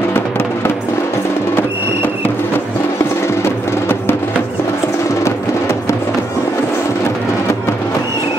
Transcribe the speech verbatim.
(no speech)